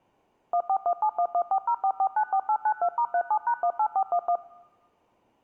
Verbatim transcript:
(no speech)